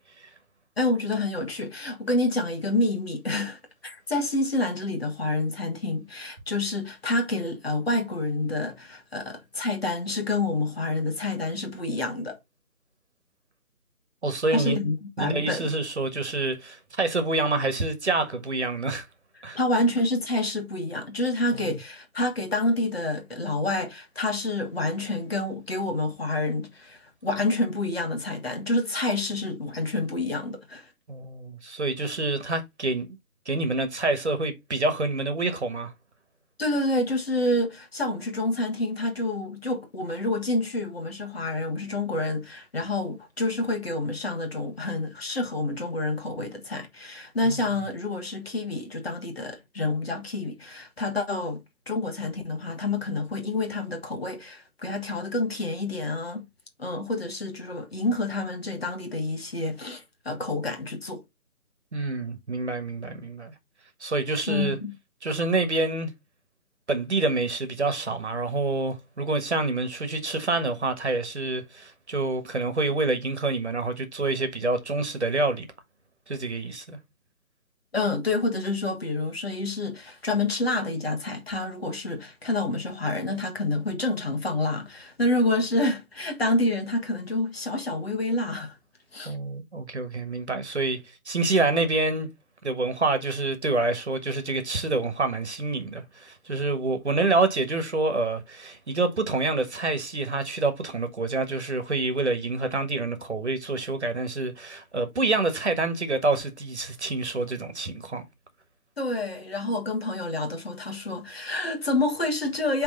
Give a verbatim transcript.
哎，我觉得很有趣。我跟你讲一个秘密，在新西兰这里的华人餐厅，就是他给呃外国人的呃菜单是跟我们华人的菜单是不一样的，哦，所以它是两个您您的意思版本，是说，就是菜色不一样吗？还是价格不一样呢？它完全是菜式不一样。就是他给哦，他给当地的老外，他是完全跟给我们华人完全不一样的菜单，就是菜式是完全不一样的。哦，所以就是他给给你们的菜色会比较合你们的胃口吗？对对对，就是像我们去中餐厅，他就就我们如果进去，我们是华人，我们是中国人，然后就是会给我们上那种很适合我们中国人口味的菜。那像如果是 Kiwi，就当地的人，我们叫 Kiwi，他到中国餐厅的话，他们可能会因为他们的口味给他调的更甜一点啊，嗯，或者是就是说迎合他们这当地的一些呃口感去做。嗯，明白明白明白。所以就是嗯。就是那边本地的美食比较少嘛，然后如果像你们出去吃饭的话，他也是就可能会为了迎合你们，然后就做一些比较中式的料理吧，是这个意思。嗯，对，或者是说，比如说一是专门吃辣的一家菜，他如果是看到我们是华人，那他可能会正常放辣；那如果是当地人，他可能就小小微微辣。哦，OK OK，明白。所以新西兰那边的文化，就是对我来说，就是这个吃的文化蛮新颖的。就是我我能了解，就是说，呃，一个不同样的菜系，它去到不同的国家，就是会为了迎合当地人的口味做修改。但是，呃，不一样的菜单，这个倒是第一次听说这种情况。对，然后我跟朋友聊的时候，他说："怎么会是这样？"